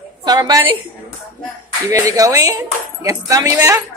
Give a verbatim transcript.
Summer Bunny, you ready to go in? You got some thumb in your mouth?